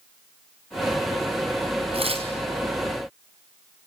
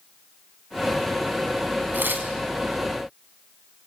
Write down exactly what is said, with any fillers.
(no speech)